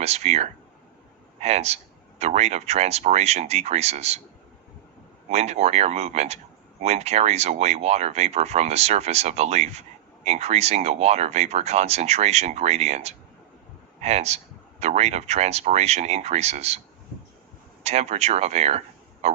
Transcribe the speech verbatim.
atmosphere. Hence, the rate of transpiration decreases. Wind or air movement. Wind carries away water vapor from the surface of the leaf, increasing the water vapor concentration gradient. Hence, the rate of transpiration increases. Temperature of air.